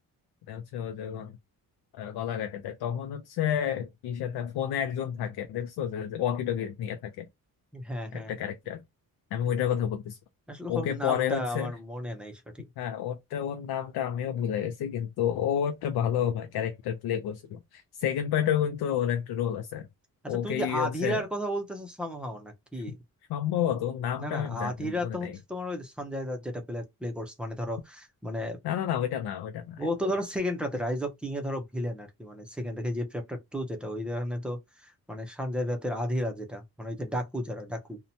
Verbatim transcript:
মানে হচ্ছে ও যখন আহ, গলা কেটে দেয় তখন হচ্ছে ইসে ফোনে একজন থাকে, দেখছো যে ওয়াকি টকি নিয়ে থাকে হ্যাঁ হ্যাঁ একটা হ্যাঁ। ক্যারেক্টার। আমি ওইটার কথা বলতেছিলাম। আসলে ওর ওকে পরে নামটা হচ্ছে, আমার মনে নাই সঠিক। হ্যাঁ ওরটা ওর নামটা আমিও ভুলে গেছি, কিন্তু ও একটা ভালো ক্যারেক্টার প্লে করছিল। সেকেন্ড পার্টেও কিন্তু ওর একটা রোল আছে। আচ্ছা, তুমি কি ওকেই হচ্ছে আধীরার কথা বলতেছো সামহাও নাকি? সম্ভবত ওর না নামটা না, আমি জানি আধীরা মনে তো নেই। হচ্ছে তোমার ওই সঞ্জয় দত্ত যেটা প্লে প্লে করছে, মানে ধরো মানে না না না, ওইটা না, ওইটা না। ও তো ধরো সেকেন্ড রাতে রাইজ অফ কিং এ ধরো ভিলেন আর কি, মানে সেকেন্ড থেকে যে চ্যাপ্টার টু যেটা ওই ধরনের তো, মানে সঞ্জয় দত্তের আধীরা যেটা মানে ওই যে ডাকু, যারা ডাকু